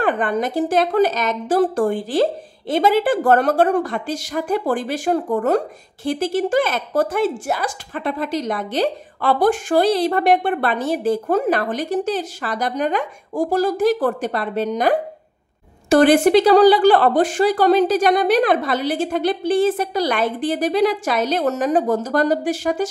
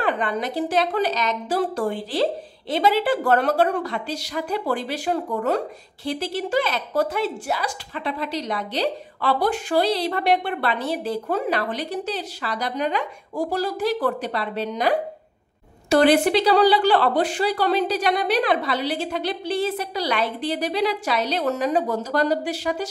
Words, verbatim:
রান্না কিন্তু এখন একদম তৈরি। এবার এটা গরমা গরম ভাতের সাথে পরিবেশন করুন, খেতে কিন্তু এক কথায় জাস্ট ফাটাফাটি লাগে। অবশ্যই এইভাবে একবার বানিয়ে দেখুন, না হলে কিন্তু এর স্বাদ আপনারা উপলব্ধিই করতে পারবেন না। তো রেসিপি কেমন লাগলো অবশ্যই কমেন্টে জানাবেন, আর ভালো লেগে থাকলে প্লিজ একটা লাইক দিয়ে দেবেন, আর চাইলে অন্যান্য বন্ধুবান্ধবদের সাথে